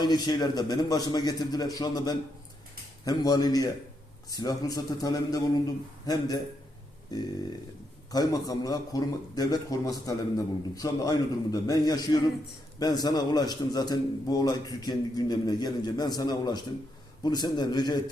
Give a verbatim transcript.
Aynı şeyleri de benim başıma getirdiler. Şu anda ben hem valiliğe silah ruhsatı talebinde bulundum, hem de e, kaymakamlığa koruma, devlet koruması talebinde bulundum. Şu anda aynı durumda ben yaşıyorum. Evet. Ben sana ulaştım. Zaten bu olay Türkiye'nin gündemine gelince ben sana ulaştım. Bunu senden rica ettim.